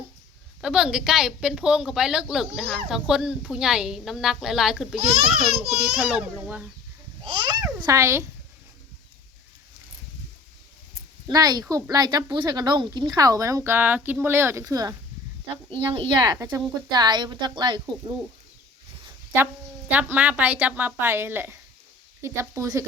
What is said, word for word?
ไปเบิ่งใกล้ๆเป็นโพรงเข้าไปเลิกๆนะคะทั้งคนผู้ใหญ่น้ำหนักหลายๆขึ้นไปยืนทั้งเทิงพอดีถล่มลงว่าใส่ไล่คุบไล่จับปูใส่กระด้งกินข้าวไปน้ำกากินโมเลวจักเถื่อจักยังอีหยากระจังกระจายจักไล่คุบลูกจับจับมาไปจับมาไปแหละคือจับปูใส่